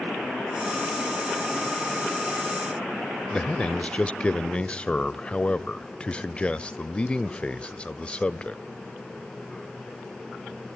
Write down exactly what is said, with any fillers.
The headings just given may serve, however, to suggest the leading phases of the subject.